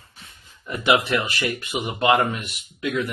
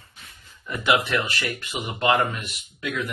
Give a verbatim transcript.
a dovetail shape, so the bottom is bigger than